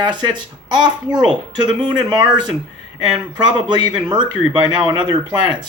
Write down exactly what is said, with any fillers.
assets off-world to the moon and Mars and, and probably even Mercury by now and other planets.